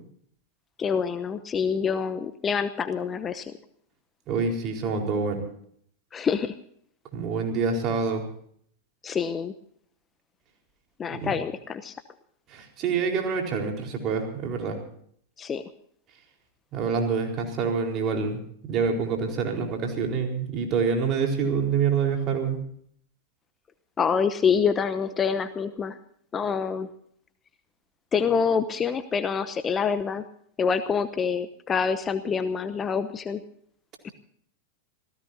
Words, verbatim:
Qué bueno, sí, yo levantándome recién. Hoy sí somos todos buenos. Como buen día sábado. Sí, nada, está bien Bien. descansado. Sí, hay que aprovechar mientras se pueda, es verdad. Sí, Hablando de descansar, bueno, igual ya me pongo a pensar en las vacaciones y todavía no me decido dónde mierda viajar, weón. hoy sí, yo también estoy en las mismas. No, tengo opciones, pero no sé, la verdad. Igual como que cada vez se amplían más las opciones.